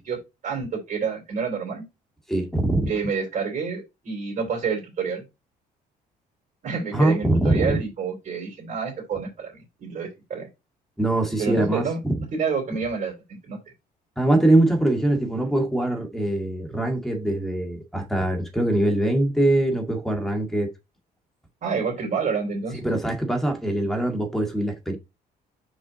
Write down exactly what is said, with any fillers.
yo tanto que, era, que no era normal, sí. que me descargué y no pasé el tutorial. me quedé Ajá. en el tutorial y como que dije, nada, este juego no es para mí, y lo descargué. No, sí, Pero sí, no, además... Sé, no, no tiene algo que me llame la atención, no sé. Además tenés muchas prohibiciones, tipo, no puedes jugar eh, Ranked desde hasta, creo que nivel veinte, no puedes jugar Ranked. Ah, igual que el Valorant, entonces. Sí, pero ¿sabes qué pasa? En el Valorant vos podés subir la experiencia.